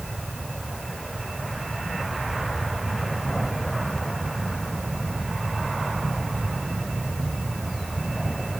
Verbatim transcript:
(no speech)